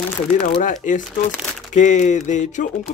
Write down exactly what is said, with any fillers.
Vamos a abrir ahora estos que de hecho un